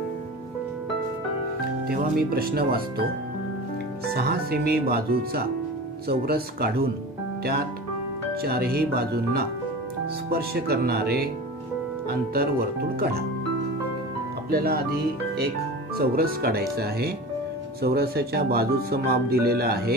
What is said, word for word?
तेव्हा मी प्रश्न वाचतो, सहा सेमी बाजूचा चौरस काढून त्यात चारही बाजूंना स्पर्श करणारे अंतर्वर्तुळ काढा. आपल्याला आधी एक चौरस काढायचा आहे. चौरसाच्या बाजूचं माप दिलेलं आहे